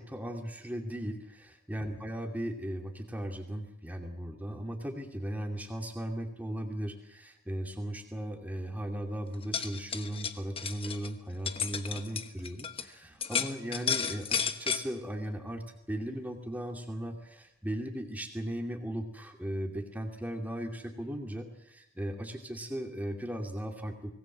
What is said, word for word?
Çok az bir süre değil. Yani bayağı bir, eee, vakit harcadım, yani, burada ama tabii ki de, yani, şans vermek de olabilir. Eee, sonuçta, eee, hâlâ daha burada çalışıyorum, para kazanıyorum, hayatımı idame ettiriyorum ama, yani, eee, açıkçası, a yani, artık belli bir noktadan sonra belli bir iş deneyimi olup, eee, beklentiler daha yüksek olunca, eee, açıkçası, eee, biraz daha farklı